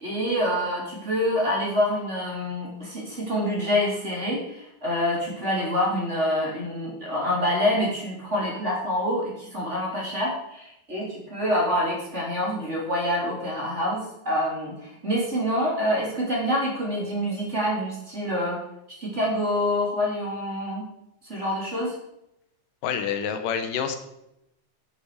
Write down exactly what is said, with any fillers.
et heu, tu peux aller voir une, hem, si si ton budget est serré, heu, tu peux aller voir une, heu, une un ballet, mais tu prends les places en haut et qui sont vraiment pas chères et tu peux avoir l'expérience du Royal Opera House. Hem, mais sinon, heu, est-ce que tu aimes bien les comédies musicales du style, heu, Chicago, Roi Lion, ce genre de choses? Ouais, le le Roi Lion,